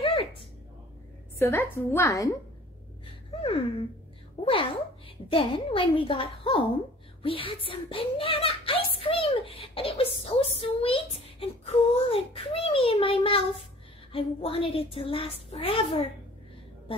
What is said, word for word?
hurt. So that's one. Hmm. Well, then when we got home, we had some banana ice cream, and it was so sweet and cool and creamy in my mouth. I wanted it to last forever.